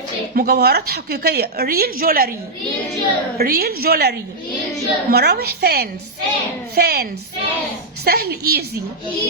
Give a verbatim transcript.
مجوهرات حقيقية real jewelry real jewelry مراوح فانز فانز سهل easy